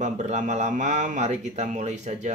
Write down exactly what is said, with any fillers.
berlama-lama, mari kita mulai saja